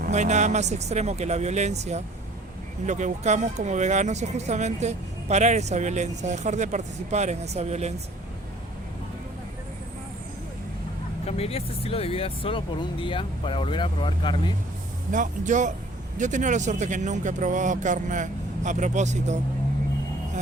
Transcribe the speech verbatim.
No hay nada más extremo que la violencia. Y lo que buscamos como veganos es justamente parar esa violencia, dejar de participar en esa violencia. ¿Cambiarías este estilo de vida solo por un día para volver a probar carne? No, yo, yo he tenido la suerte que nunca he probado carne a propósito.